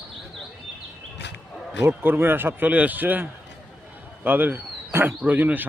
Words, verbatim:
vote কর্মীরা সব চলে এসছে, তাদের প্রয়োজনীয়